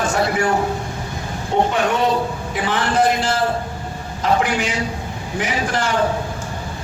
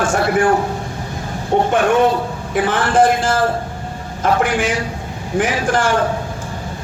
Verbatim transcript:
ਸਕਦੇ ਹੋ। ਉੱਪਰ ਰੋ ਇਮਾਨਦਾਰੀ ਨਾਲ, ਆਪਣੀ ਮਿਹਨਤ ਮਿਹਨਤ ਨਾਲ